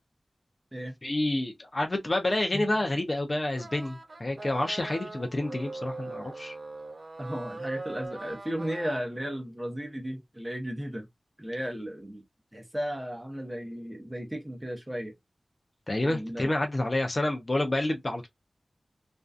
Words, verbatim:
ايه. في عارف انت بقى، بلاقي اغاني بقى غريبه قوي بقى، اسباني حاجات كده، ما اعرفش الحاجات دي بتبقى ترند ليه بصراحه، ما اعرفش. اه الحاجات الأز... في أغنية اللي هي البرازيلي دي اللي هي الجديدة، اللي هي ال- تحسها عاملة زي زي تكنو كده شوية. تقريبا ال- تقريبا عدت عليا، اصل انا بقول لك بقلب على طول